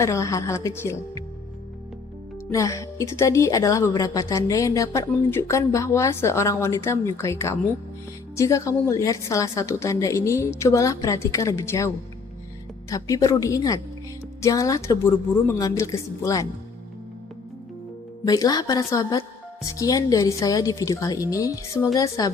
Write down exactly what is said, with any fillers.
adalah hal-hal kecil. Nah, itu tadi adalah beberapa tanda yang dapat menunjukkan bahwa seorang wanita menyukai kamu. Jika kamu melihat salah satu tanda ini, cobalah perhatikan lebih jauh. Tapi perlu diingat, janganlah terburu-buru mengambil kesimpulan. Baiklah para sahabat, sekian dari saya di video kali ini. Semoga sahabat